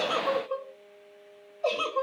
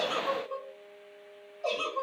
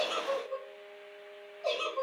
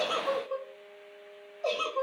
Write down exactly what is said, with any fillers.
(no speech)